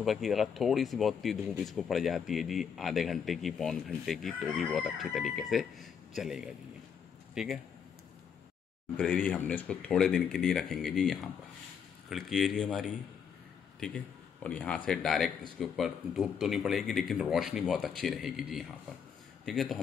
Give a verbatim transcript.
बाकी अगर थोड़ी सी बहुत ही धूप इसको पड़ जाती है जी, आधे घंटे की पौन घंटे की, तो भी बहुत अच्छे तरीके से चलेगा जी। ठीक है, टेम्परेरी हमने इसको थोड़े दिन के लिए रखेंगे जी। यहाँ पर खिड़की है जी हमारी, ठीक है, और यहाँ से डायरेक्ट इसके ऊपर धूप तो नहीं पड़ेगी लेकिन रोशनी बहुत अच्छी रहेगी जी यहाँ पर। ठीक है, तो